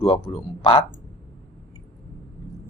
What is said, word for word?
dua puluh empat